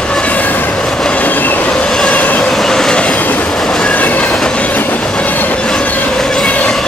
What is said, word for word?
(no speech)